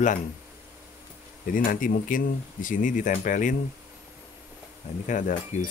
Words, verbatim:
bulan. Jadi nanti mungkin di sini ditempelin. Nah, ini kan ada Q